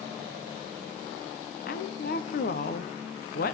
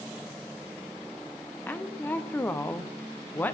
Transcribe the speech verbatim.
And after all, what